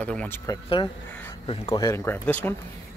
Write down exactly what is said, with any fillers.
Other one's prepped there. We're gonna go ahead and grab this one.